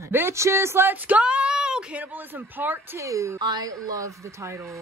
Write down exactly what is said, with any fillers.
Bitches, let's go! Cannibalism Part two. I love the title.